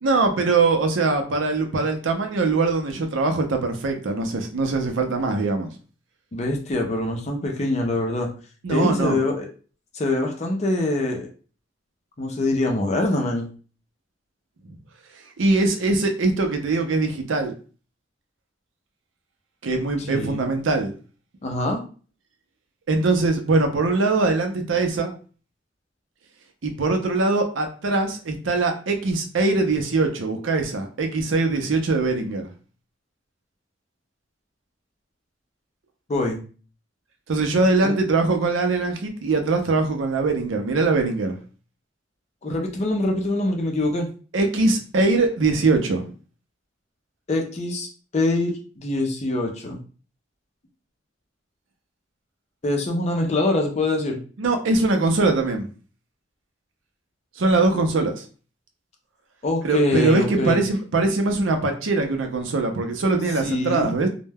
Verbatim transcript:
No, pero, o sea, para el, para el tamaño del lugar donde yo trabajo está perfecta, no se, no se hace falta más, digamos. Bestia, pero no es tan pequeña, la verdad. No, Y se no. ve, se ve bastante, ¿cómo se diría? Moderna, man. Y es, es esto que te digo que es digital, que es muy es Sí. fundamental. Ajá. Entonces, bueno, por un lado adelante está esa, y por otro lado atrás está la X-Air dieciocho, busca esa, X-Air dieciocho de Behringer. Voy. Entonces yo adelante trabajo con la Allen and Heath y atrás trabajo con la Behringer. Mirá la Behringer. Repíteme el nombre, repíteme el nombre que me equivoqué. X-Air dieciocho. X Air dieciocho. Eso es una mezcladora, se puede decir. No, es una consola también. Son las dos consolas. Ok, Pero, pero ves que ok. parece, parece más una pachera que una consola, porque solo tiene las entradas, Sí. ¿ves?